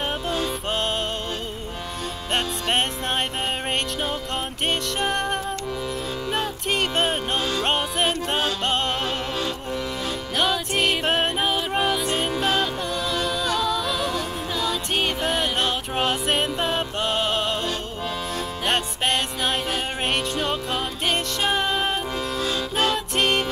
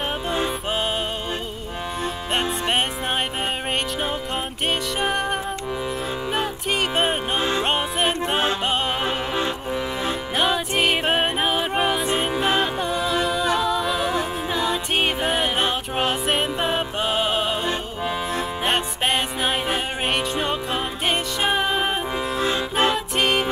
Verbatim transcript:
That spares neither age nor condition, not even old Rosin the bow, not even old Rosin the bow, not even old Rosin the bow. That spares neither age nor condition.